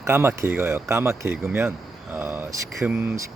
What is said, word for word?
까맣게 익어요. 까맣게 익으면 어, 시큼시큼